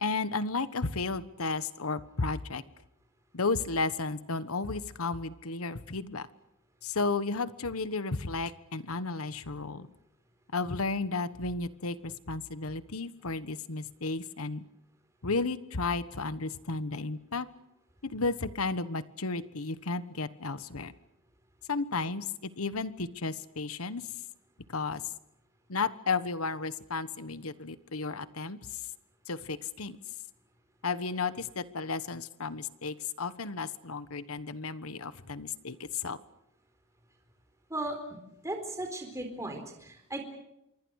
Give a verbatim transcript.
And unlike a failed test or project, those lessons don't always come with clear feedback. So you have to really reflect and analyze your role. I've learned that when you take responsibility for these mistakes and really try to understand the impact, it builds a kind of maturity you can't get elsewhere. Sometimes it even teaches patience because not everyone responds immediately to your attempts to fix things. Have you noticed that the lessons from mistakes often last longer than the memory of the mistake itself? Well, that's such a good point. I